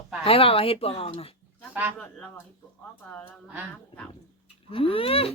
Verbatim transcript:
ใครว่าว่าเฮ็ดปวกออกน่ะป้ารถเราว่าเฮ็ดปวกออกเรามาเก่า